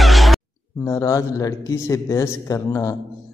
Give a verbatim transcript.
नाराज लड़की से बहस करना